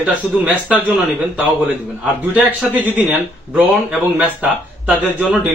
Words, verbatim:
এটা শুধু মেস্তার জন্য নেবেন তাও বলে দিবেন। আর দুইটা একসাথে যদি নেন, ব্রন এবং মেস্তা, তাদের জন্য